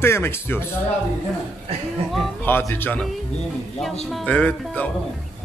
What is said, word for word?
de yemek istiyoruz. Hadi canım. Evet.